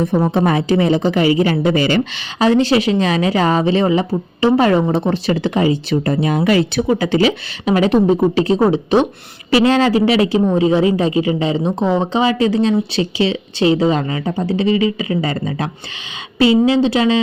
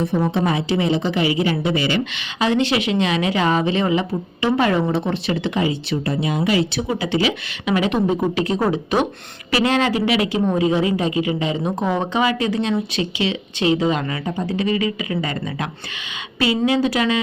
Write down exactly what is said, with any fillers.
യൂണിഫോമൊക്കെ മാറ്റി മേലൊക്കെ കഴുകി രണ്ടുപേരെയും. അതിനുശേഷം ഞാൻ രാവിലെ ഉള്ള പുട്ടും പഴവും കൂടെ കുറച്ചെടുത്ത് കഴിച്ചു കേട്ടോ. ഞാൻ കഴിച്ചു, കൂട്ടത്തിൽ നമ്മുടെ തുമ്പിക്കുട്ടിക്ക് കൊടുത്തു. പിന്നെ ഞാൻ അതിൻ്റെ ഇടയ്ക്ക് മോരുകറി ഉണ്ടാക്കിയിട്ടുണ്ടായിരുന്നു. കോവക്ക വാട്ടിയത് ഞാൻ ഉച്ചയ്ക്ക് ചെയ്തതാണ് കേട്ടോ, അപ്പം അതിൻ്റെ വീഡിയോ ഇട്ടിട്ടുണ്ടായിരുന്നു കേട്ടോ. പിന്നെ എന്തിട്ടാണ്